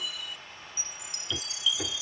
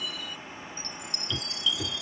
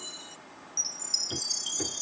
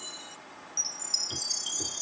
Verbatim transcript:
(no speech)